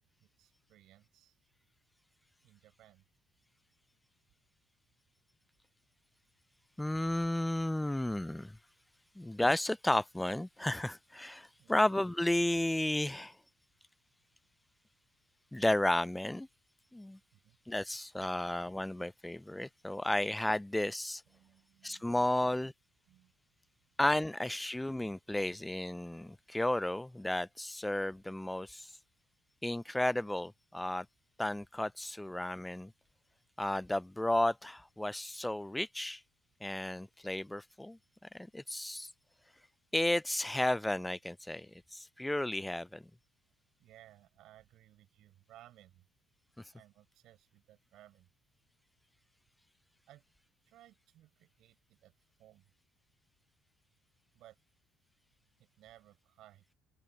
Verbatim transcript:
experience in Japan. Hmm, that's a tough one. Probably the ramen. Mhm. That's uh, one of my favorites. So I had this small, unassuming place in Kyoto that served the most incredible uh, tonkatsu ramen. Uh, the broth was so rich and flavorful, and it's it's heaven. I can say it's purely heaven. Yeah, I agree with you. Ramen. I'm obsessed with that ramen. I've tried to recreate it at home, but it never quite.